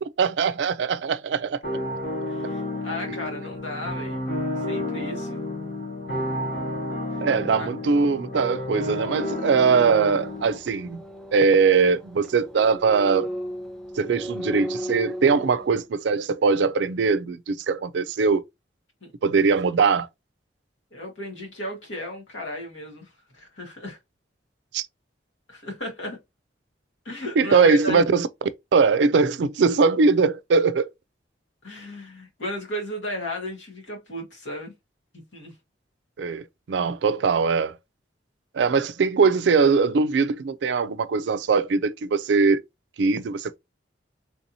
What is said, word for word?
Ah, cara, não dá, velho. Sempre isso. É, dá Ah, muito, muita coisa, né? Mas, ah, assim, é, você tava, você fez tudo direito. Você tem alguma coisa que você acha que você pode aprender do- disso que aconteceu e poderia mudar? eu aprendi que é o que é um caralho mesmo. Não é Então é isso que vai verdade? ser a sua vida. Então é isso que vai ser a sua vida. Quando as coisas dão errado, a gente fica puto, sabe? É, não, total, é. É, mas se tem coisas, assim, eu, eu duvido que não tenha alguma coisa na sua vida que você quis e você